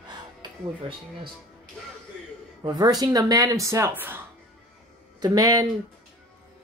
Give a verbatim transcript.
Reversing this. Reversing the man himself. The man